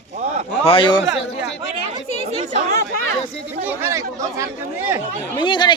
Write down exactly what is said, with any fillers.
พออยู่มียิ่งก็ได้